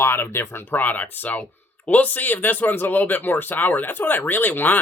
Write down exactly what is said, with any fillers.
a lot of different products. So we'll see if this one's a little bit more sour. That's what I really want.